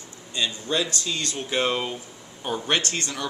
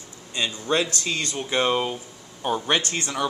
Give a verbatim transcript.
And red teas will go, or red teas and herbal